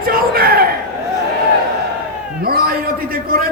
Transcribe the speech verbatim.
লড়াই অতীতে করে